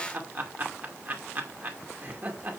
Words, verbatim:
(no speech)